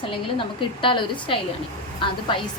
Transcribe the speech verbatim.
അല്ലെങ്കിൽ നമുക്ക് ഇട്ടാലൊരു സ്റ്റൈലാണ്. അത് പൈസ